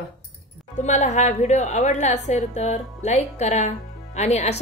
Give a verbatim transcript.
तुम्हाला हा व्हिडिओ आवडला असेल तर लाईक करा आणि